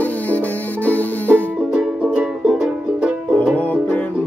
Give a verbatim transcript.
(no speech)